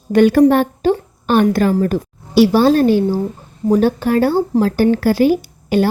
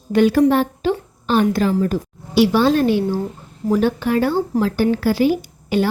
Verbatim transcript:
Welcome back to ఆంధ్రాముడు. ఇవాళ నేను మునక్కాడ mutton curry ఎలా